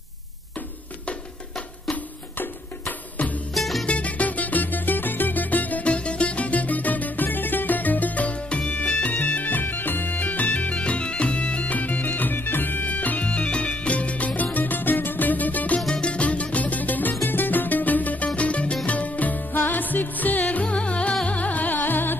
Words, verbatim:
Asik serat